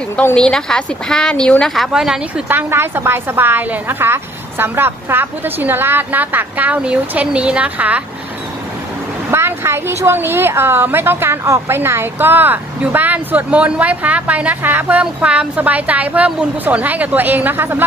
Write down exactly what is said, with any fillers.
ถึงตรงนี้นะคะสิบห้านิ้วนะคะเพราะฉะนั้นนี่คือตั้งได้สบายๆเลยนะคะสำหรับพระพุทธชินราชหน้าตักเก้านิ้วเช่นนี้นะคะบ้านใครที่ช่วงนี้เอ่อไม่ต้องการออกไปไหนก็อยู่บ้านสวดมนต์ไหว้พระไปนะคะเพิ่มความสบายใจเพิ่มบุญกุศลให้กับตัวเองนะคะสำหรับ